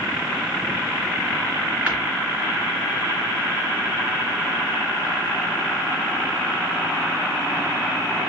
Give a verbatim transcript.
(no speech)